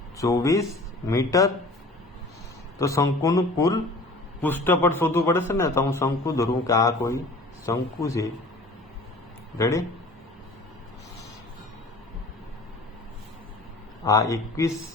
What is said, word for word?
ચોવીસ મીટર. તો શંકુનું કુલ પૃષ્ઠફળ શોધવું પડે છે ને, તો હું શંકુ દોરું કે આ કોઈ શંકુ છે. રેડી? આ એકવીસ